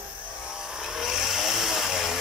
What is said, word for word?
(no speech)